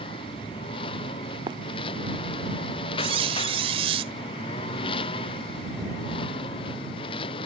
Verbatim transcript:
(no speech)